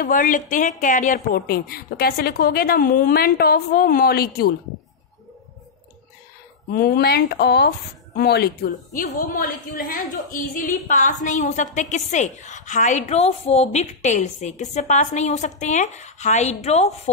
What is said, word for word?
word लिखते हैं carrier protein, तो कैसे लिखोगे, the movement of molecule, movement of molecule, ये वो मॉलिक्यूल हैं जो इजीली पास नहीं हो सकते, किससे, हाइड्रोफोबिक टेल से, किससे पास नहीं हो सकते हैं, हाइड्रोफोबिक